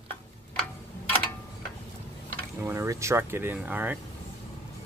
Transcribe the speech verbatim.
You want to retract it in, alright?